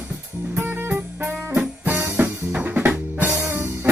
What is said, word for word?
(no speech)